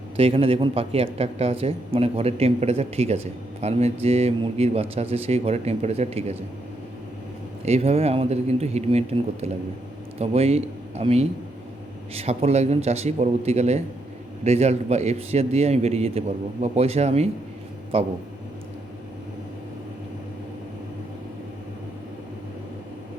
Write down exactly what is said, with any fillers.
তো এখানে দেখুন পাখি একটা একটা আছে, মানে ঘরের টেম্পারেচার ঠিক আছে, ফার্মের যে মুরগির বাচ্চা আছে সেই ঘরের টেম্পারেচার ঠিক আছে। এইভাবে আমাদের কিন্তু হিট মেনটেন করতে লাগবে, তবেই আমি সাফল্য একজন চাষি পরবর্তীকালে রেজাল্ট বা এফসিআর দিয়ে আমি বেরিয়ে যেতে পারবো বা পয়সা আমি পাবো।